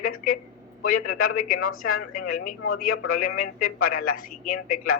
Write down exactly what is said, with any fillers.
es que voy a tratar de que no sean en el mismo día, probablemente para la siguiente clase.